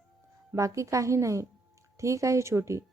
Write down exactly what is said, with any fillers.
बाकी काही नाही. ठीक आहे छोटी.